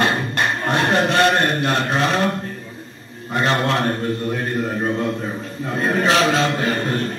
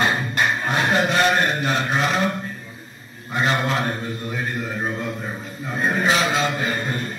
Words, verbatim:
I said that in uh, Toronto. I got one. It was the lady that I drove out there with. No, he was driving out there because